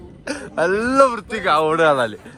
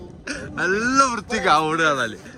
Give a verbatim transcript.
നല്ല വൃത്തിക്ക് ഓടുകയാണല്ലേ.